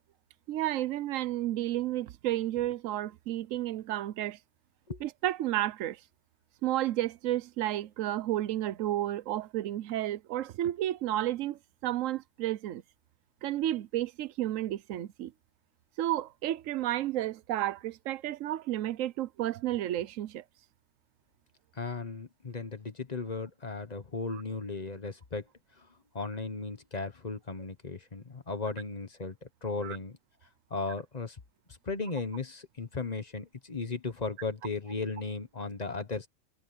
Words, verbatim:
Yeah, even when dealing with strangers or fleeting encounters, respect matters. Small gestures like uh, holding a door, offering help, or simply acknowledging someone's presence can be basic human decency. So it reminds us that respect is not limited to personal relationships. And then the digital world add a whole new layer. Respect online means careful communication, avoiding insult, trolling, or uh, sp- spreading a misinformation. It's easy to forget their real name on the other